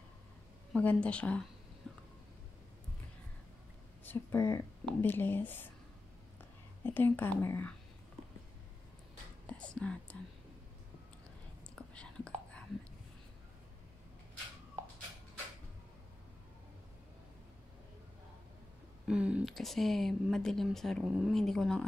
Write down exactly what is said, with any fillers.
Maganda siya. Super bilis. Ito yung camera. Test natin. Hindi ko pa siya nagagamit. Mm, kasi madilim sa room. Hindi ko lang